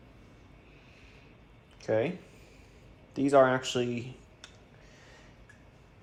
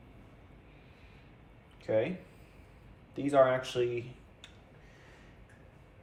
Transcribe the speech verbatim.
Okay, these are actually